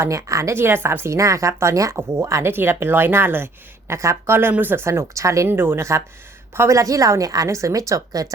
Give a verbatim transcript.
อนเนี่ยอ่านได้ทีละสามสี่หน้าครับตอนนี้โอ้โหอ่านได้ทีละเป็นร้อยหน้าเลยนะครับก็เริ่มรู้สึกสนุกชาเลนจ์ดูนะครับพอเวลาที่เราเนี่ยอ่านหนังสือไม่จบเกิด